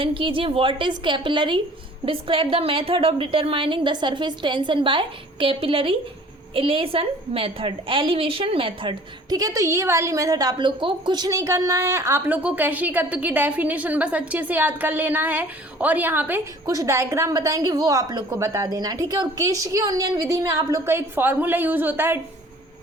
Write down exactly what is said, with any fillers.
कीजिए what is capillary, describe the method of determining the surface tension bye capillary elevation method elevation method. ठीक है, तो ये वाली मेथड आप लोग को कुछ नहीं करना है, आप लोग को कैशिकत्व की डेफिनेशन बस अच्छे से याद कर लेना है और यहाँ पे कुछ डायग्राम बताएंगे वो आप लोग को बता देना है। ठीक है, और केशिकीय उन्नयन विधि में आप लोग का एक फॉर्मूला यूज होता है